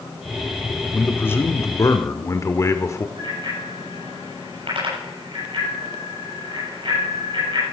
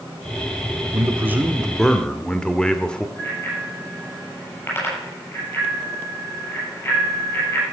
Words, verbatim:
When the presumed Bernard went away before